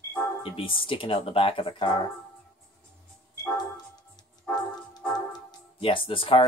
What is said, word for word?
It'd be sticking out the back of the car. Yes, this car